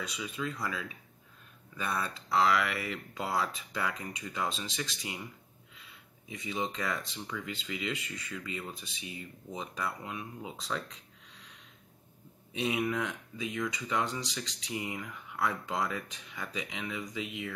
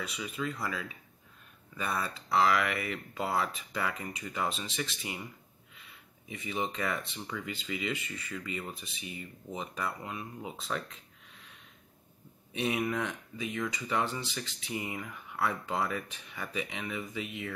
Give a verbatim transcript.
Chrysler three hundred that I bought back in two thousand sixteen. If you look at some previous videos, you should be able to see what that one looks like. In the year two thousand sixteen, I bought it at the end of the year.